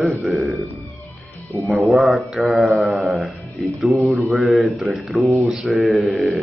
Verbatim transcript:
Humahuaca, Iturbe, Tres Cruces.